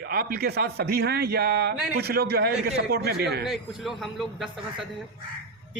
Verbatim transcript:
आप इनके साथ सभी हैं या नहीं, कुछ नहीं, लोग जो है इनके सपोर्ट में भी हैं? नहीं, कुछ लोग हम लोग दस सभासद हैं।